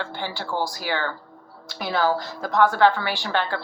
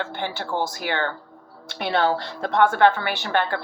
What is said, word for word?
of Pentacles here. You know, the positive affirmation back up